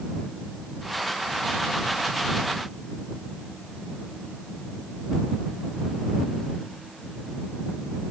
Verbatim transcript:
(no speech)